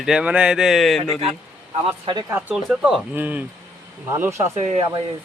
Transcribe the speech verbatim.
এটা মানে এই যে নদী আমার সাইডে কাজ চলছে তো মানুষ আছে আমার